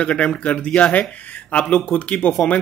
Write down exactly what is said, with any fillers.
Attempt कर दिया है। आप लोग खुद की परफॉर्मेंस